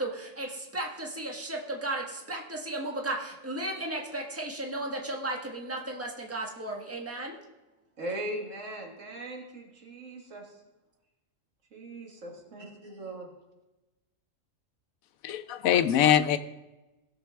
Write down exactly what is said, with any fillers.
Expect to see a shift of God. Expect to see a move of God. Live in expectation, knowing that your life can be nothing less than God's glory. Amen. Amen. Thank you, Jesus. Jesus. Thank you, Lord. Amen.